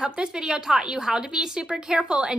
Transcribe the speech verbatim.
I hope this video taught you how to be super careful and